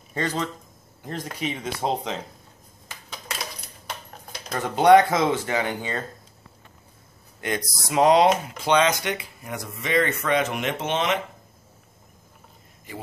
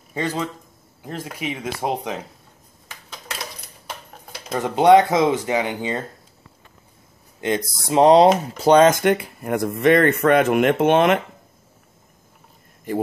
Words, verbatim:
Here's what, here's the key to this whole thing. There's a black hose down in here. It's small, plastic, and has a very fragile nipple on it.